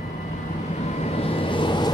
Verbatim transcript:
(no speech)